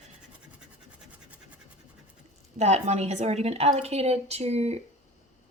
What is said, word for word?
that money has already been allocated to